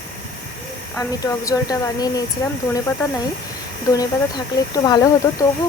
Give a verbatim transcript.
আমি টক জলটা বানিয়ে নিয়েছিলাম। ধনেপাতা নাই, ধনেপাতা থাকলে একটু ভালো হতো, তবু